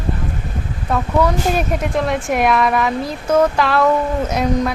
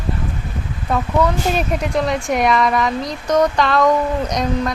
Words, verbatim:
তখন থেকে খেটে চলেছে, আর আমি তো তাও